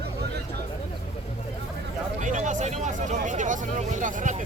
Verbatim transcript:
Ahí nomás, ahí nomás. Son veinte, vas a no lo podrás.